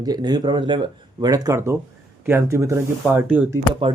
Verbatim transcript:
म्हणजे नेहमीप्रमाणे तुला वेळात काढतो की आमच्या मित्रांची पार्टी होती, त्या पार्टी